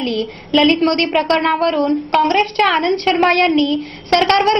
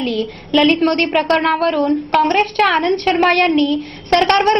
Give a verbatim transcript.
ललित मोदी प्रकरणावरून काँग्रेसच्या आनंद शर्मा यांनी सरकारवर